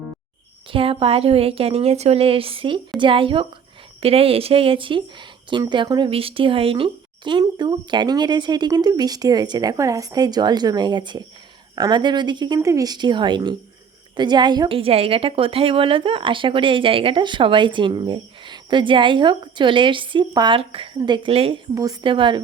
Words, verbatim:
খেয়া পার হয়ে ক্যানিংয়ে চলে এসেছি। যাই হোক, প্রায় এসে গেছি, কিন্তু এখনও বৃষ্টি হয়নি। কিন্তু ক্যানিংয়ের এই সাইডে কিন্তু বৃষ্টি হয়েছে। দেখো রাস্তায় জল জমে গেছে, আমাদের ওদিকে কিন্তু বৃষ্টি হয়নি। তো যাই হোক, এই জায়গাটা কোথায় বলো তো? আশা করি এই জায়গাটা সবাই চিনবে। তো যাই হোক, চলে এসেছি পার্ক, দেখলেই বুঝতে পারবে।